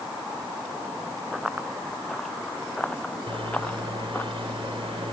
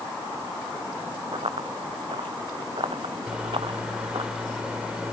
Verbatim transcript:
(no speech)